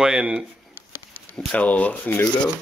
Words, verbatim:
En El Nudo.